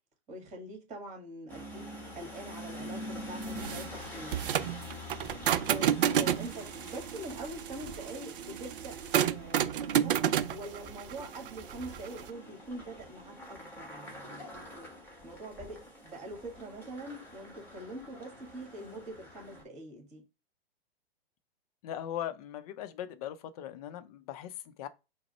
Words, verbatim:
ويخلّيك طبعًا أكيد قلقان على العلاقة بتاعتك بتاعتك و أنت بس من أول خمس دقايق بتبدأ آآ تفكّر والّا الموضوع قبل الخمس دقايق دول بيكون بدأ معاك أكتر؟ يعني أنتم الموضوع بادئ بقى له فترة مثلًا وأنتم اتكلمتوا بس في لمدة الخمس دقايق دي؟ لأ، هو ما بيبقاش بادئ بقى له فترة، لإن أنا باحس أنتِ ع